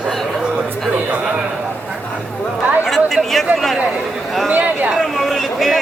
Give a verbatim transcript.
படத்தின் இயக்குனர் அவர்களுக்கு